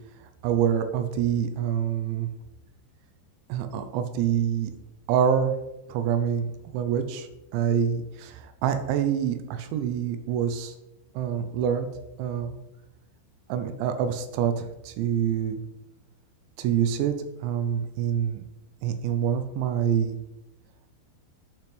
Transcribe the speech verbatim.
aware of the um, of the R programming language. I I, I actually was uh, learned. Uh, I mean, I, I was taught to to use it um, in in in one of my